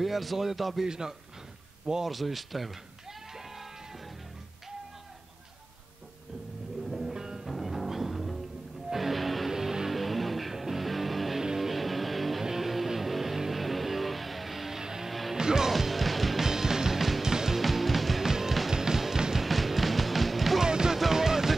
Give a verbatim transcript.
Vielä soitetaan biisinä War System.